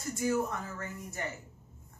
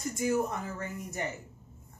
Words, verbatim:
to do on a rainy day.